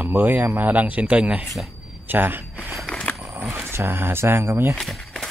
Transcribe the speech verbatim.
Mới em đăng trên kênh này, đây, trà trà Hà Giang các bác nhé.